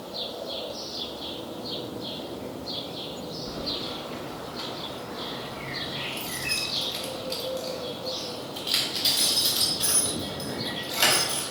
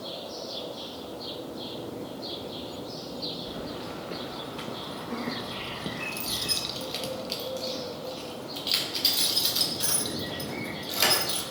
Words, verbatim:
(no speech)